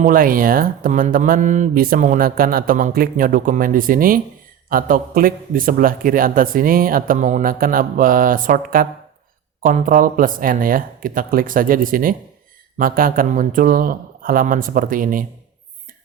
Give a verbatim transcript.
Mulainya, teman-teman bisa menggunakan atau mengklik new dokumen di sini, atau klik di sebelah kiri atas sini, atau menggunakan uh, shortcut Ctrl plus N ya. Kita klik saja di sini, maka akan muncul halaman seperti ini.